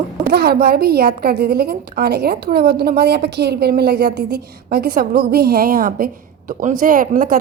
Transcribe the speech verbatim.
मतलब हर बार भी याद कर देती, लेकिन आने के ना थोड़े बहुत दिनों बाद यहाँ पे खेल वेल में लग जाती थी। बाकी सब लोग भी हैं यहाँ पे, तो उनसे मतलब